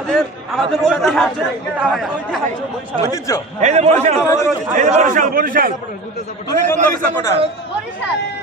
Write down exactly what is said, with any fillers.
আমাদের ঐতিহ্য এটা আমাদের ঐতিহ্য ঐতিহ্য এই যে বরিশাল এই যে বরিশাল বরিশাল তুমি কোন দলের সাপোর্টার বরিশাল